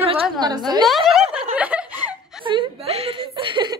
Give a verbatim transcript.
Ben